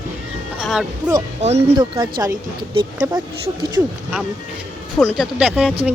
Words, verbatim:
আর পুরো অন্ধকার চারিদিকে, দেখতে পাচ্ছ কিছু? ফোনে তো দেখা যাচ্ছে না।